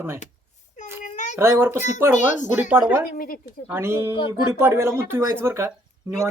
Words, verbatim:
नाही. रविवारपासून पाडवा, गुढीपाडवा आणि गुढीपाडव्याला मुतू व्हायचं बरं का.